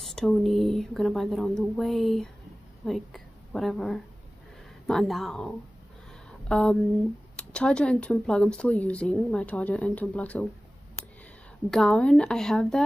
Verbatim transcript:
stony. I'm gonna buy that on the way, like whatever, not now. Um charger and twin plug, I'm still using my charger and twin plug. So gown, I have that.